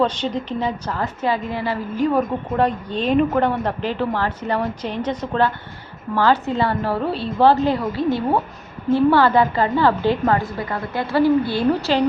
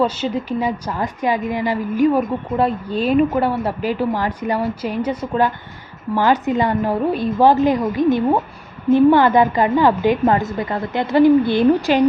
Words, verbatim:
ವರ್ಷದಕ್ಕಿಂತ ಜಾಸ್ತಿ ಆಗಿದೆ. ನಾವು ಇಲ್ಲಿವರೆಗೂ ಕೂಡ ಏನು ಕೂಡ ಒಂದು ಅಪ್ಡೇಟು ಮಾಡಿಸಿಲ್ಲ, ಒಂದು ಚೇಂಜಸ್ಸು ಕೂಡ ಮಾಡಿಸಿಲ್ಲ ಅನ್ನೋರು ಇವಾಗಲೇ ಹೋಗಿ ನೀವು ನಿಮ್ಮ ಆಧಾರ್ ಕಾರ್ಡ್ನ ಅಪ್ಡೇಟ್ ಮಾಡಿಸ್ಬೇಕಾಗುತ್ತೆ. ಅಥವಾ ನಿಮ್ಗೆ ಏನೂ ಚೇಂಜ್